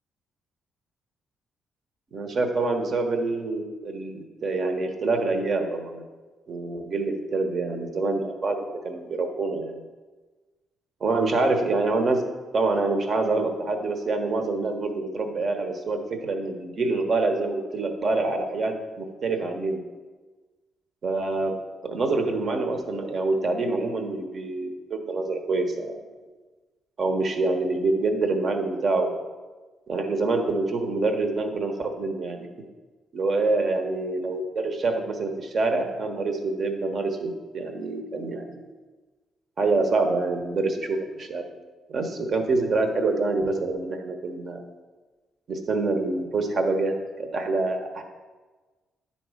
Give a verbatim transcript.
انا شايف طبعا بسبب ال... ال... يعني اختلاف الاجيال طبعا، وقله التربيه. يعني زمان الابهات كانوا بيربونا يعني. هو انا مش عارف يعني، هو الناس طبعا، انا مش عايز اغلط لحد، بس يعني معظم الناس برضه بتربي عيالها. بس هو الفكره ان الجيل اللي طالع زي ما قلت لك طالع على حياه مختلفه عن جيل. فنظره المعلم اصلا او التعليم عموما مش بيبقى نظره كويسه، او مش يعني مش بيتقدر المعلم بتاعه. يعني احنا زمان كنا نشوف المدرس ده كنا نخاف منه يعني. اللي هو ايه يعني، لو المدرس شافك مثلا في الشارع يا نهار اسود، ده يبقى نهار اسود يعني. كان يعني حاجه صعبه يعني المدرس يشوفك في الشارع. بس كان في ذكريات حلوه تاني، مثلا ان احنا كنا نستنى الفسحه بقى، كانت احلى.